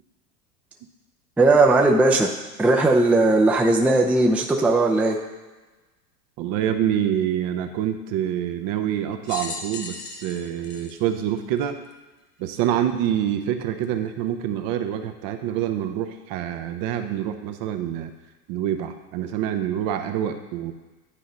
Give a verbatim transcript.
يا معالي الباشا، الرحلة اللي حجزناها دي مش هتطلع بقى ولا ايه؟ والله يا ابني، انا كنت ناوي اطلع على طول بس شوية ظروف كده. بس انا عندي فكرة كده ان احنا ممكن نغير الوجهة بتاعتنا، بدل ما نروح دهب نروح مثلا نويبع. انا سامع ان نويبع اروق